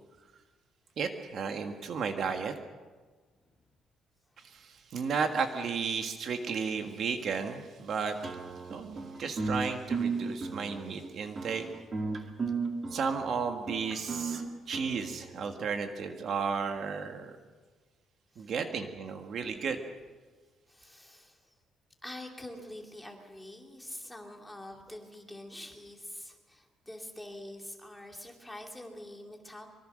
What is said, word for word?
It uh, into my diet. Not actually strictly vegan, but you know, just trying to reduce my meat intake. Some of these cheese alternatives are getting, you know, really good. I completely agree. Some of the vegan cheese these days are surprisingly metab-